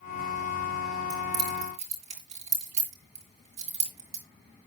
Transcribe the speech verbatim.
(no speech)